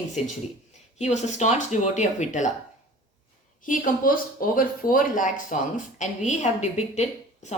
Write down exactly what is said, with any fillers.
century. He was a staunch devotee of Vittala. He composed over four lakh songs, and we have depicted some